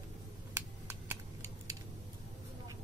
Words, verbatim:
(no speech)